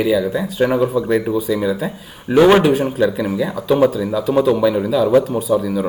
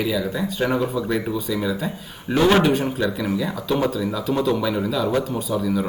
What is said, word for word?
Very ಆಗುತ್ತೆ. Stenographer grade two same ಇರುತ್ತೆ. Lower division clerk ನಿಮಗೆ ಹತ್ತೊಂಬತ್ತರಿಂದ ಹತ್ತೊಂಬತ್ತು ಒಂಬೈನೂರಿಂದ ಅರವತ್ತ್ಮೂರು ಸಾವಿರದ ಇನ್ನೂರ